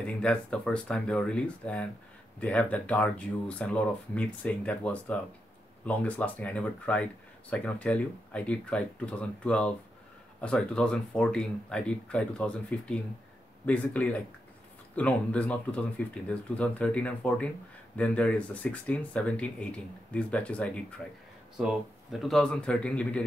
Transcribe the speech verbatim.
I think that's the first time they were released, and they have that dark juice and a lot of myths saying that was the longest lasting. I never tried, so I cannot tell you. I did try two thousand twelve, uh, sorry, two thousand fourteen. I did try two thousand fifteen. Basically, like, no, there's not two thousand fifteen. There's two thousand thirteen and fourteen. Then there is the sixteen, seventeen, eighteen. These batches I did try. So the two thousand thirteen limited